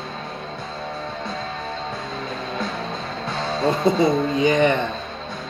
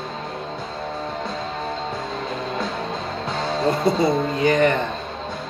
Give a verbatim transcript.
Oh, yeah.